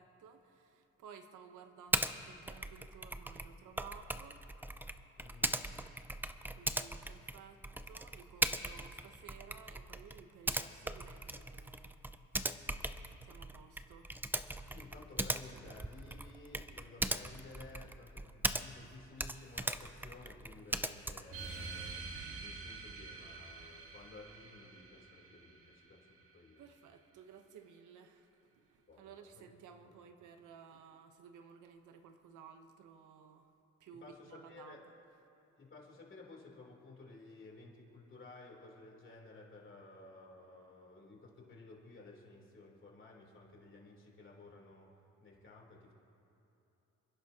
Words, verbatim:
Poi stavo guardando il intorno, l'ho trovato, quindi perfetto, li compro stasera e poi li per il siamo a posto. Intanto per arrivi, devo prendere quando arrivi non devi pensare più a me, ci penso tutto io. Perfetto, grazie mille. Allora ci sentiamo poi per uh, se dobbiamo organizzare qualcos'altro più vicino alla data. Ti faccio sapere poi se trovo appunto degli eventi culturali o cose del genere per uh, di questo periodo qui. Adesso inizio a informarmi, ci sono anche degli amici che lavorano nel campo e ti